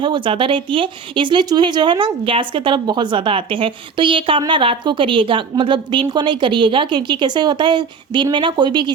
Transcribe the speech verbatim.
है वो ज़्यादा रहती है, इसलिए चूहे जो है ना गैस की तरफ बहुत ज़्यादा आते हैं। तो ये काम ना रात को करिएगा, मतलब दिन को नहीं करिएगा, क्योंकि कैसे होता है दिन में ना कोई भी